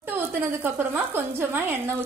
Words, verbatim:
ஊத்துனதுக்கு அப்புறமா கொஞ்சமா எண்ணெய்